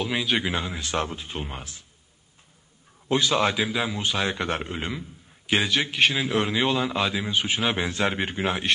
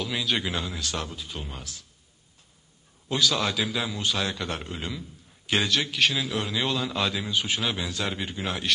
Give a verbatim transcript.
olmayınca günahın hesabı tutulmaz. Oysa Adem'den Musa'ya kadar ölüm, gelecek kişinin örneği olan Adem'in suçuna benzer bir günah